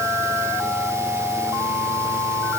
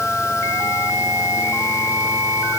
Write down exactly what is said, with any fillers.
(no speech)